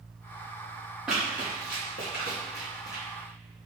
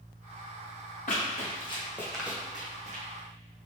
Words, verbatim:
(no speech)